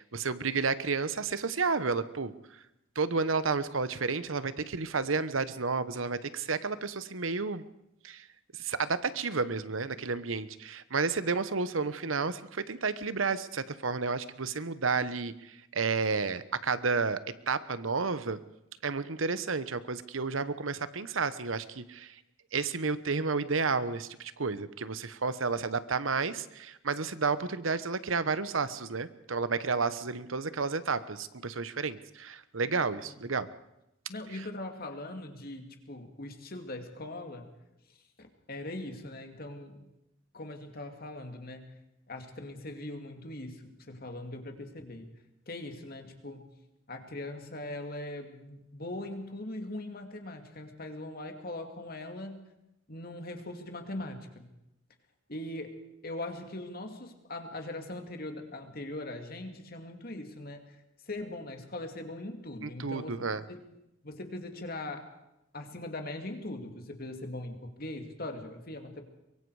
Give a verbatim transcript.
Você obriga ele a criança a ser sociável. Ela, pô, todo ano ela tá numa escola diferente, ela vai ter que ele fazer amizades novas, ela vai ter que ser aquela pessoa assim meio adaptativa mesmo, né, naquele ambiente. Mas aí você deu uma solução no final, assim, que foi tentar equilibrar isso de certa forma, né? Eu acho que você mudar ali é, a cada etapa nova é muito interessante, é uma coisa que eu já vou começar a pensar, assim, eu acho que esse meio termo é o ideal nesse tipo de coisa, porque você força ela a se adaptar mais, mas você dá a oportunidade dela criar vários laços, né? Então ela vai criar laços ali em todas aquelas etapas, com pessoas diferentes. Legal isso, legal. Não, e o que eu tava falando de, tipo, o estilo da escola era isso, né? Então, como a gente tava falando, né? Acho que também você viu muito isso, que você falando, deu pra perceber. Que é isso, né? Tipo, a criança, ela é boa em tudo e ruim em matemática. Os pais vão lá e colocam ela num reforço de matemática. E eu acho que os nossos, a, a geração anterior, anterior a gente tinha muito isso, né? Ser bom na escola é ser bom em tudo. Em então, tudo, você, é. Você precisa tirar acima da média em tudo. Você precisa ser bom em português, história, geografia, matemática.